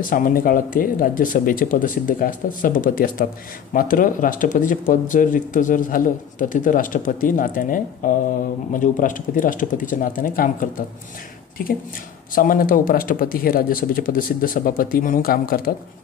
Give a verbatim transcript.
सामान्य काळात ते राज्यसभेचे पदसिद्ध काय असतात, सभापती असतात. मात्र राष्ट्रपतीचे पद जर रिक्त जर झालं तर तिथं राष्ट्रपती नात्याने म्हणजे उपराष्ट्रपती राष्ट्रपतीच्या नात्याने काम करतात. ठीक आहे. सामान्यतः उपराष्ट्रपती हे राज्यसभेचे पदसिद्ध सभापती म्हणून काम करतात.